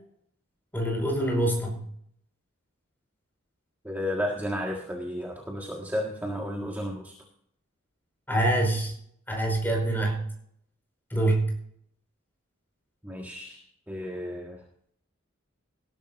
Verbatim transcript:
ولا الأذن الوسطى؟ آه لا، دي انا عارفها، دي اعتقد ده سؤال سهل، فانا هقول الاذن الوسطى. عاش. عاش كده، اتنين واحد. دورك. ماشي. آه